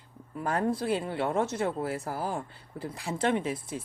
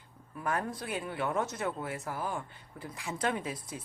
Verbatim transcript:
마음속에 있는 걸 열어주려고 해서 좀 단점이 될 수도 있어요.